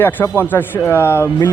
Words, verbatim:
একশো পঞ্চাশ মিলি